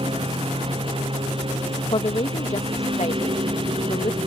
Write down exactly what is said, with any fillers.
For the reason just stated, the risk